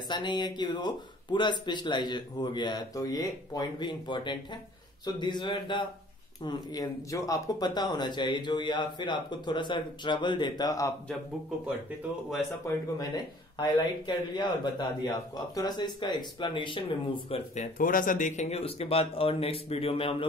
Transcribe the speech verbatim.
ऐसा नहीं है कि वो पूरा स्पेशलाइज हो गया है, तो ये पॉइंट भी इंपॉर्टेंट है। सो दिस वर द जो आपको पता होना चाहिए, जो या फिर आपको थोड़ा सा ट्रबल देता आप जब बुक को पढ़ते, तो वैसा पॉइंट को मैंने हाईलाइट कर लिया और बता दिया आपको। अब थोड़ा सा इसका एक्सप्लेनेशन में मूव करते हैं, थोड़ा सा देखेंगे, उसके बाद और नेक्स्ट वीडियो में हम लोग